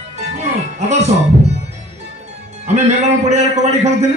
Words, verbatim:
आदर्श आम मेलन पड़िया कबाड़ी खेलुले